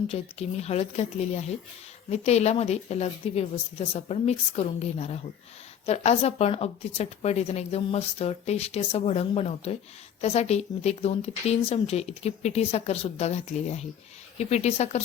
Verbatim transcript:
इतकी मी हळद घातलेली आहे आणि तेलामध्ये याला अगदी व्यवस्थित असं आपण मिक्स करून घेणार आहोत। तर आज आपण अगदी चटपटीत आणि एकदम मस्त टेस्टी असं भडंग बनवतोय। त्यासाठी मी एक दोन ते तीन चमचे इतकी पिठी साखर सुद्धा घातलेली आहे। ही पिठी साखर